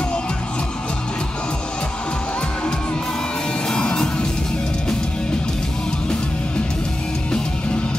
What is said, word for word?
(no speech)